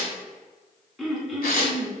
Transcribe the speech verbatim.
(no speech)